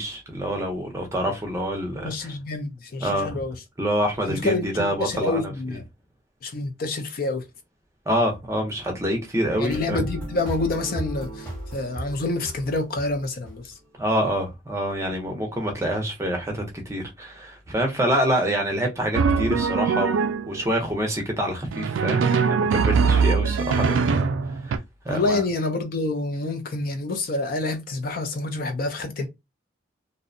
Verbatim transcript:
اللي هو لو لو تعرفوا اللي هو ال... ممثل جامد، ممثل اه حلو أوي. اللي هو احمد المشكلة إن الجندي مش ده منتشر بطل أوي عالم فيه. في، مش منتشر فيه أوي. اه اه مش هتلاقيه كتير يعني قوي. اللعبة دي بتبقى موجودة مثلا في، على ما أظن في اسكندرية والقاهرة مثلا بس. اه اه اه يعني م- ممكن ما تلاقيهاش في حتت كتير، فاهم؟ فلا لا يعني لعبت حاجات كتير الصراحة، و- وشوية خماسي كده على خفيف، فاهم؟ يعني ما كملتش فيه قوي الصراحة لأن آه، والله ما يعني أنا برضو ممكن، يعني بص أنا لعبت سباحة بس ما كنتش بحبها فخدت